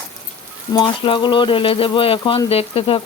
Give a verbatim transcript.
মশলাগুলো ঢেলে দেবো এখন, দেখতে থাকো।